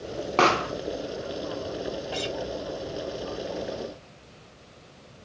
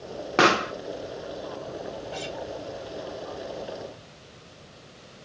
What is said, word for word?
(no speech)